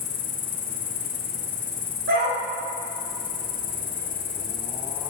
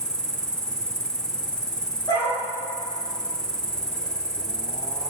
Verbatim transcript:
(no speech)